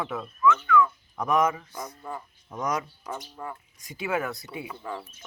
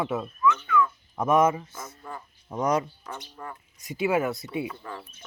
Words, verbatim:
তো আবার আবার সিটি বাজাও সিটি